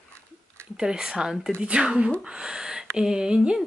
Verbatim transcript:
interessante, diciamo. E niente.